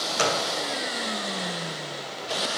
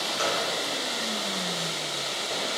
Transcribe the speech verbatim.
(no speech)